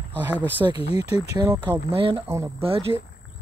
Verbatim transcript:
I have a second YouTube channel called Man on a Budget.